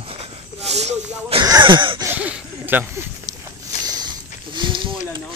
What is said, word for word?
Lang.